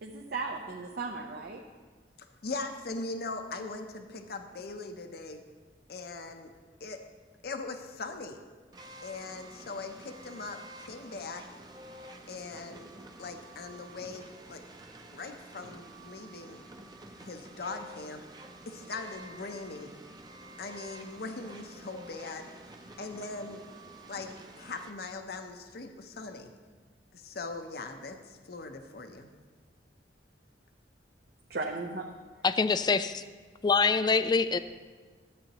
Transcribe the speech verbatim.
It's the South in the summer, right? Yes, and you know, I went to pick up Bailey today, and it it was sunny, and so I picked him up, came back, and like on the way, like right from leaving his dog camp, it started raining. I mean, raining so bad, and then like half a mile down the street was sunny. So yeah, that's Florida for you. Driving home. I can just say, flying lately, it